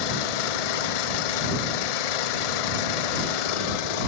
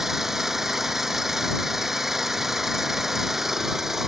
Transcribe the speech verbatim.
(no speech)